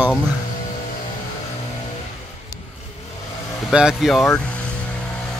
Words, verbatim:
Um, the backyard.